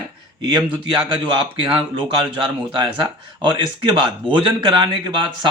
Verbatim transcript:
यम द्वितीया का जो आपके यहाँ लोकाचार में होता है ऐसा। और इसके बाद भोजन कराने के बाद